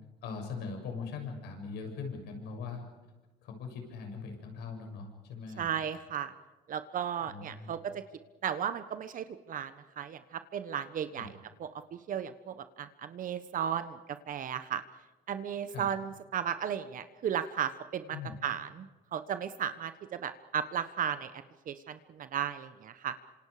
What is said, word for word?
เอ่อ เสนอโพรโมชันต่าง ๆ นี่เยอะขึ้นเหมือนกัน เพราะว่าเขาก็คิดแพงขึ้นไปอีกตั้งเท่าหนึ่งเนาะ ใช่ไหม? ใช่ค่ะ แล้วก็อ๋เนี่ยเขาก็จะอ คิด แต่ว่ามันก็ไม่ใช่ทุกร้านนะคะ อย่างถ้าเป็นร้านใหญ่ ๆ แบบพวก Official อย่างพวกแบบ อะ Amazon กาแฟอะค่ะ ครับ Amazon Starbucks อะไรอย่างเงี้ย คือราคาเขาเป็นอมาตรฐาา น เขาจะไม่สามารถที่จะแบบอัปราคาในแอปพลิเคชันขึ้นมาได้ อะไรอย่างเงี้ยค่ะ